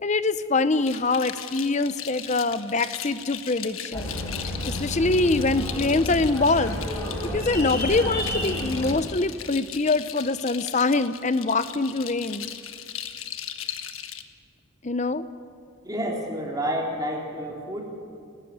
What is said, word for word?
And it is funny how experience take a backseat to prediction, especially when planes are involved. Because uh, nobody wants to be emotionally prepared for the sunshine and walk into rain, you know? Yes, you're right. Like uh, food